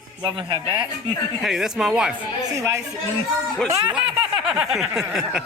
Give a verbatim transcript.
Rather have that. Hey, that's my wife. She likes it. What she likes?